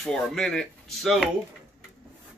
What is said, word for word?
for a minute. So